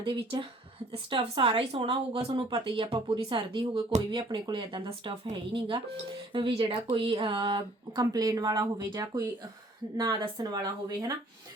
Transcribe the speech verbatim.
ਦੇ ਵਿੱਚ ਸਟਫ ਸਾਰਾ ਹੀ ਸੋਹਣਾ ਹੋਊਗਾ। ਤੁਹਾਨੂੰ ਪਤਾ ਹੀ ਆਪਾਂ ਪੂਰੀ ਸਰਦੀ ਹੋਊਗੀ, ਕੋਈ ਵੀ ਆਪਣੇ ਕੋਲ ਇਦਾਂ ਦਾ ਸਟਫ ਹੈ ਹੀ ਨਹੀਂਗਾ ਵੀ ਜਿਹੜਾ ਕੋਈ ਕੰਪਲੇਨ ਵਾਲਾ ਹੋਵੇ ਜਾਂ ਕੋਈ ਨਾ ਦੱਸਣ ਵਾਲਾ ਹੋਵੇ, ਹੈ ਨਾ।